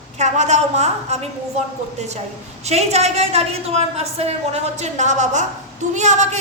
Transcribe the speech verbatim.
ক্ষমা দাও মা, আমি মুভ অন করতে চাই। সেই জায়গায় দাঁড়িয়ে তোমার পার্সনের মনে হচ্ছে না বাবা, তুমি আমাকে